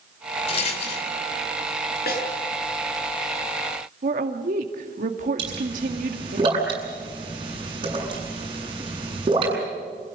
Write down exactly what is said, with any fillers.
For a week, reports continued for